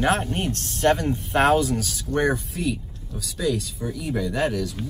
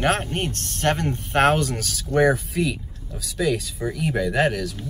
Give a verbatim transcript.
Not need seven thousand square feet of space for eBay. That is